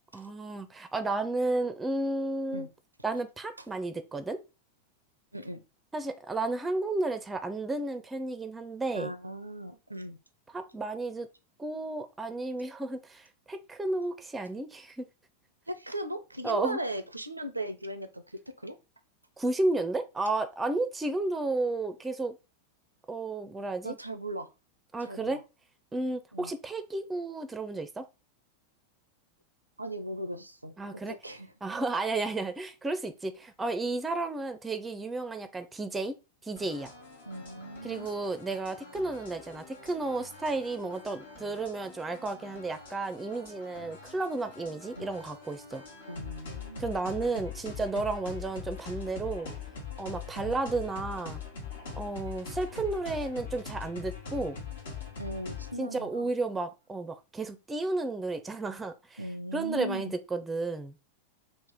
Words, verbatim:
아. 아 나는 음 나는 팝 많이 듣거든? 음음. 사실 나는 한국 노래 잘 안 듣는 편이긴 한데 아. 음. 팝 많이 듣고 아니면 테크노 혹시 아니? 테크노? 그 어. 옛날에 구십 년대에 유행했던 그 테크노? 구십 년대? 아 아니 지금도 계속 어 뭐라 난 하지? 잘 몰라. 아 잘 몰라. 그래? 음 어. 혹시 패기구 들어본 적 있어? 아니 모르겠어. 아 그래? 어떻게 아 아니, 아니, 아니야. 그럴 수 있지. 어 이 사람은 되게 유명한 약간 디제이? 디제이야. 그리고 내가 테크노 듣는다 했잖아. 테크노 스타일이 뭔가 또 들으면 좀 알 것 같긴 한데 약간 이미지는 클럽 음악 이미지? 이런 거 갖고 있어. 그래서 나는 진짜 너랑 완전 좀 반대로 어 막 발라드나 어 슬픈 노래는 좀 잘 안 듣고 어 진짜 신기하다. 오히려 막 어 막 계속 띄우는 노래 있잖아. 그런 노래 많이 음. 듣거든.